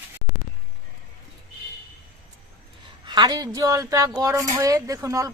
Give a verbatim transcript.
হাঁড়ির জলটা গরম হয়ে দেখুন অল্প